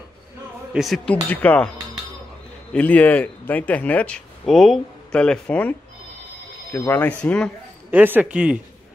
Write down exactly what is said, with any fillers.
Esse tubo de cá, ele é da internet ou telefone, que ele vai lá em cima. Esse aqui